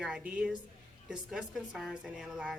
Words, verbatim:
your ideas, discuss concerns, and analyze